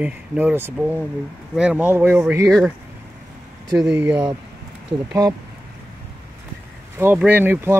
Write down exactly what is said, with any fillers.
Noticeable. We ran them all the way over here to the uh, to the pump. All brand new plumbing.